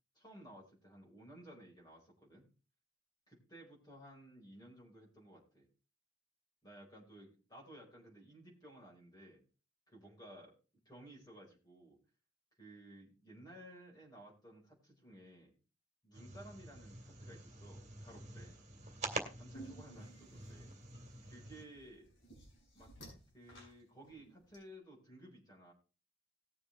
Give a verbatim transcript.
처음 나왔을 때 한 오 년 전에 이게 나왔었거든. 그때부터 한 이 년 정도 했던 것 같아. 나 약간 또 나도 약간 근데 인디병은 아닌데 그 뭔가 병이 있어가지고 그 옛날에 나왔던 카트 중에 눈사람이라는 카트가 있었어. 가로 때 한창 초반에 나왔던 건데 그게 막 그 거기 카트도 등급이 있잖아.